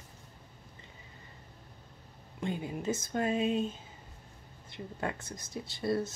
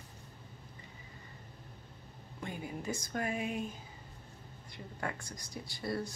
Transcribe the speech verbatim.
Weaving this way through the backs of stitches.